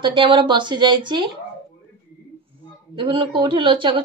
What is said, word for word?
तो बसी जाइए देखुन कौटी लोचक